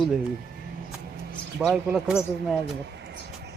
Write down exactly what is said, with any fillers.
बायकोला कळतच नाही अजिबात.